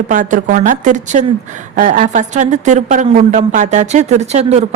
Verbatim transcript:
பார்த்துருக்கோம்னா திருச்செந் first வந்து திருப்பரங்குன்றம் பார்த்தாச்சு, திருச்செந்தூர்